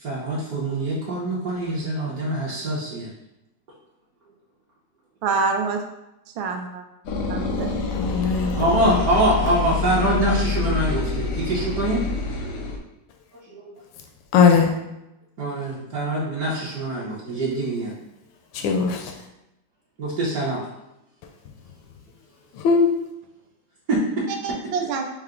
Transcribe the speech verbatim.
فرماد فرمول یک کار میکنه، یه ذره آدم حساسیه. فرهاد شهر آقا آقا آقا فرهاد نقششو به من گفته، یکیشو کنیم؟ آره آره فرهاد نقششو به من گفته، جدی میگم. چی گفت؟ گفته سلام.